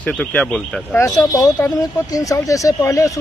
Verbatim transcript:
से तो क्या बोलता था? ऐसा बहुत आदमी को तीन साल जैसे पहले